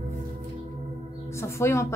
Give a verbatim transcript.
Só foi uma